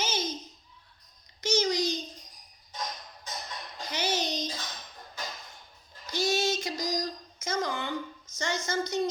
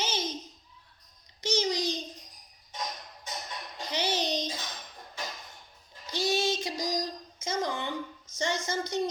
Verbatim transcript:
Hey, Pee-wee. Hey, Peekaboo. Come on, say something.